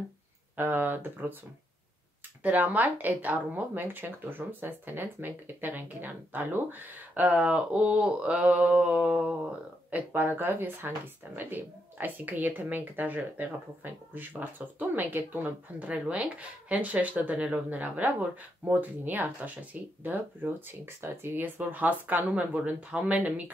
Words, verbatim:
դպրոցում։ Դրա համար այդ առումով մենք չենք տուժում, sense tenants մենք այդտեղ ենք իրան տալու ու այդ պարագայով ես հանգիստ եմ, էլի։ Այսինքն եթե մենք դաժե տեղափոխվենք ուրիշ վարձով տուն, մենք այդ տունը փնտրելու ենք, հենց շեշտը դնելով նրա վրա, որ մոտ լինի Արտաշեսի դպրոցին, կստացի, ես որ հասկանում եմ, որ ընդամենը մի